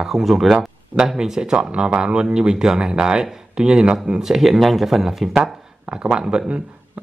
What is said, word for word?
không dùng được đâu. Đây mình sẽ chọn nó vào luôn như bình thường này đấy. Tuy nhiên thì nó sẽ hiện nhanh cái phần là phím tắt. À, các bạn vẫn